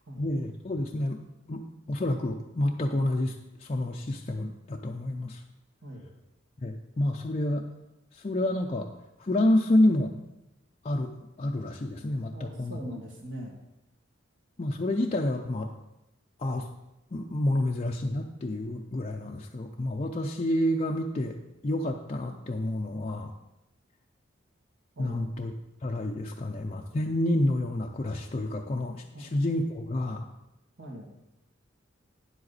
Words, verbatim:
で、そうですね、おそらく全く同じそのシステムだと思います。はい、でまあそれはそれはなんかフランスにもあるあるらしいですね、全く同じ。そうですね。まあそれ自体はまああ物珍しいなっていうぐらいなんですけど、まあ私が見てよかったなって思うのは、なんと言ったらいいですかね、まあ、善人のような暮らしというか、この主人公が